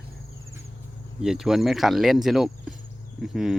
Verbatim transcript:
อย่าชวนแม่ขันเล่นสิลูก